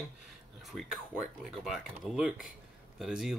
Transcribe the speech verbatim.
If we quickly go back and have a look, there is